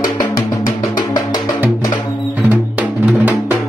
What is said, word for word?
(no speech)